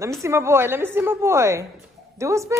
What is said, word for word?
Let me see my boy. Let me see my boy. Do a spin.